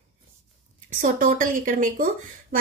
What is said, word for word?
so total ఇక్కడ మీకు